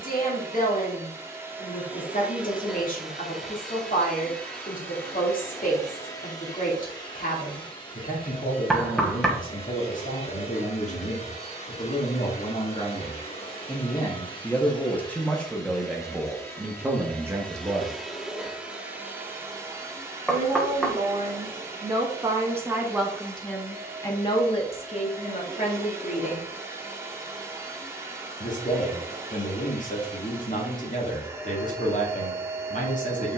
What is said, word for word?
Damn villain! And with the sudden detonation of a pistol fired into the closed space of the great cabin. The captain called a downward impulse until it would stop at every language in English, but the little milk went on grinding. In the end, the other bowl was too much for Billy Beg's bowl, and he killed him and drank his blood. Poor Lorne. No fireside welcomed him, and no lips gave him a friendly greeting. This day, when the wind sets the leaves nodding together, they whisper laughing, "Midas says that you're